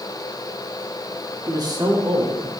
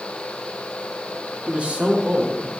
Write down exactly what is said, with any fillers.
He was so old.